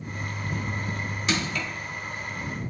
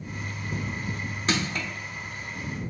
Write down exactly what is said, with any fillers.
(no speech)